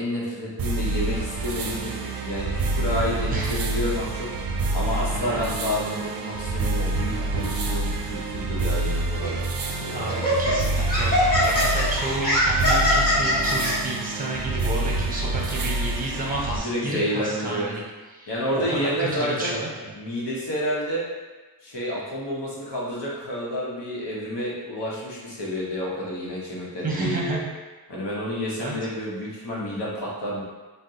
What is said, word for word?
En nefret ettiğim de yemek istemediğim, yani küfür aile ediyorum çok ama asla asla unutmak istemiyorum. O büyük konuşuyor, kültürdür yani bu arada. Abi mesela çoğu insanlar kesin çocuk bilgisayara gidip oradaki sokak yemeği yediği zaman aslında direkt pastanede. Yani orada yemek zaten midesi herhalde şey atom bombasını kaldıracak kadar bir evrime ulaşmış bir seviyede ya o kadar iğrenç yemekler değil. Hani ben onu yesem de böyle büyük ihtimal midem patlar